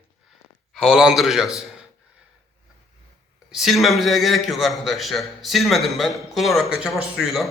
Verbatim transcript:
havalandıracağız. Silmemize gerek yok arkadaşlar. Silmedim ben. Klorakla çamaşır suyuyla